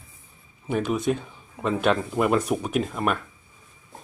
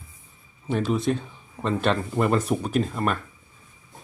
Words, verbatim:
ไหนดูสิวันจันทร์วันวันศุกร์เมื่อกี้เนี่ยเอามา